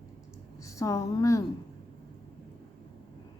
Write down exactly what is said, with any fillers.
สองหนึ่ง